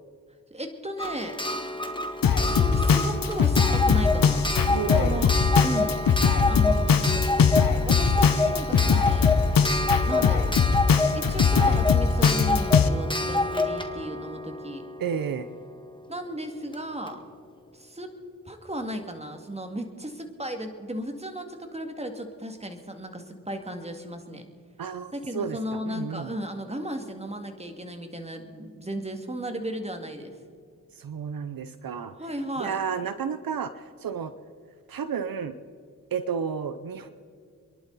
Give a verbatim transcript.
えっとね、すごくは酸っぱくないと思うんだけど、あの、うん、あの、私が好きな時に、なんだろう、一応すごい蜂蜜多めなんですよ、私あのグリーンティーを飲む時。えなんですが、酸っぱくはないかな。そのめっちゃ酸っぱいだ。でも普通のお茶と比べたらちょっと確かにさ、なんか酸っぱい感じはしますね。ー、あ、だけどそそうですか。のなんか、うん、うん、あの我慢して飲まなきゃいけないみたいな、全然そんなレベルではないです。そうなんですか。はいいはい。やー、なかなか、その、多分、えっと、日本